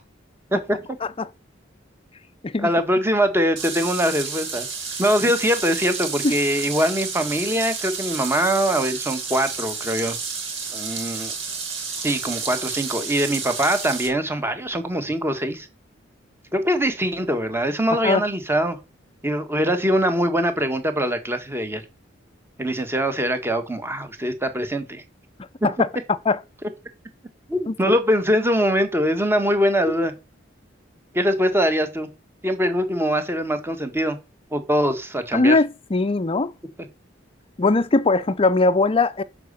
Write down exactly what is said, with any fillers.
A la próxima te, te tengo una respuesta. No, sí es cierto, es cierto, porque igual mi familia, creo que mi mamá, a ver, son cuatro, creo yo. Mm, sí, como cuatro o cinco. Y de mi papá también son varios, son como cinco o seis. Creo que es distinto, ¿verdad? Eso no lo había analizado. Y hubiera sido una muy buena pregunta para la clase de ayer. El licenciado se hubiera quedado como, ah, usted está presente. No lo pensé en su momento, es una muy buena duda. ¿Qué respuesta darías tú? ¿Siempre el último va a ser el más consentido? ¿O todos a chambear? Sí, ¿no? Bueno, es que, por ejemplo, a mi abuela